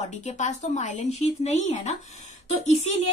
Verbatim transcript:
body के पास तो myelin sheath नहीं है ना, तो इसीलिए